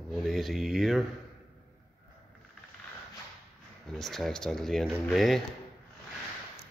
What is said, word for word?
one eighty a year, and it's taxed until the end of May.